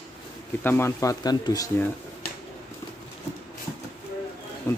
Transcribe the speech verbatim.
kita manfaatkan dusnya